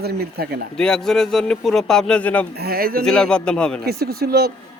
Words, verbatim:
মিল থাকে না, দুই একজনের জন্য পুরো পাবনা জেলা জেলার বদনাম হবে না। কিছু কিছু লোক